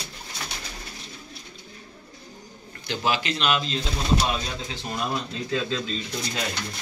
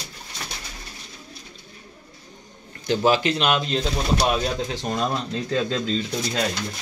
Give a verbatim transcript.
तो बाकी जनाब ये तो पुत पा गया तो फिर सोना वा, नहीं तो अगे ब्रीड तो ही है ही है।